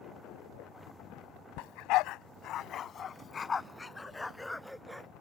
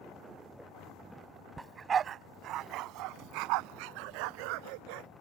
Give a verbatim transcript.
(no speech)